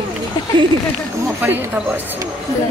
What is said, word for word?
म पनि यता बस्छु।